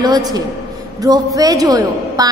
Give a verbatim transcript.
છે. રોપવે જોયો.